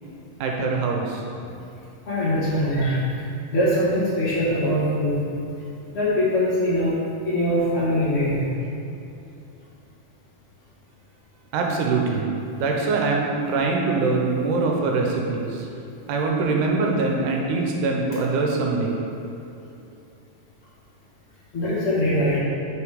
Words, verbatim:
at her house. I understand that. There's something special about food that people's in a, in your family make it. Absolutely. That's why I'm trying to learn more of her recipes. I want to remember them and teach them to others someday. That's a great idea.